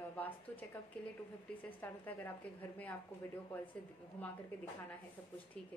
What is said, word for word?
Vastu checkup के लिए to fifty से स्टार्ट होता है। अगर आपके घर में आपको वीडियो कॉल से घुमा करके दिखाना है सब कुछ ठीक है